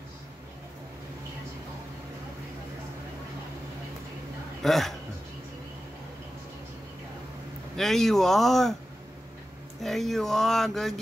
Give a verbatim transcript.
There you are. There you are. Good.